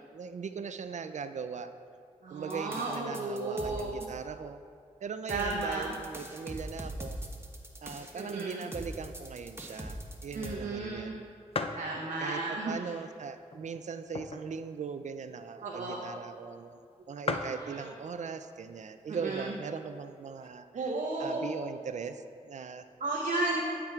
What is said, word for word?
na hindi ko na siya nagagawa. Kumbaga hindi ko na Ah, nahahawakan yung oo. gitara ko. Pero ngayon dahil Tama. may pamilya na ako, ah, parang Mm. binabalikan ko ngayon siya. Yun yung ano yun. Mm. Kahit Tama. papaano sa minsan sa isang linggo ganyan nakakapag-gitara Oo. ako mga kahit ilang oras, ganyan. Ikaw ba, Mm. meron ka bang mga ah, hobby o Mm. interest na Oh, yan.